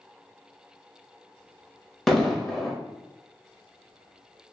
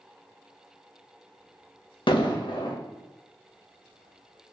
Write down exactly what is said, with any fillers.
(no speech)